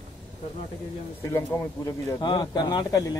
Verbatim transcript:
Karnataka area में श्रीलंका में पूजा की जाती है। हाँ, कर्नाटका ले लें।